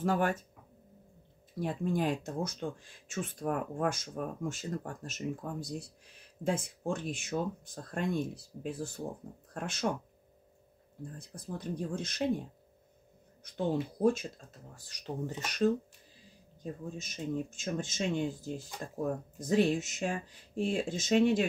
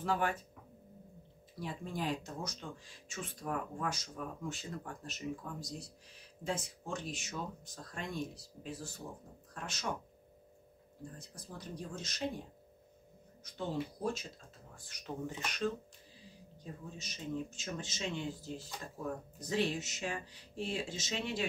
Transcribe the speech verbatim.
узнавать. Не отменяет того, что чувства у вашего мужчины по отношению к вам здесь до сих пор еще сохранились, безусловно. Хорошо. Давайте посмотрим его решение. Что он хочет от вас, что он решил. Его решение. Причем решение здесь такое зреющее. И решение,